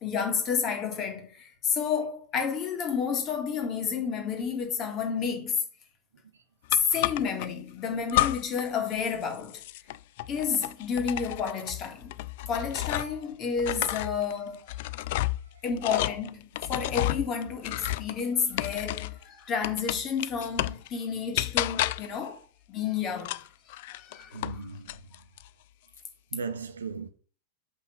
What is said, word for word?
youngster side of it. So I feel the most of the amazing memory which someone makes, same memory, the memory which you are aware about, is during your college time. College time is uh, important for everyone to experience their transition from teenage to, you know, being young. That's true.